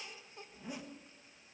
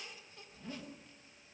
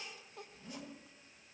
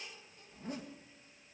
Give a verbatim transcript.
(no speech)